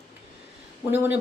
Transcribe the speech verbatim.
মনে মনে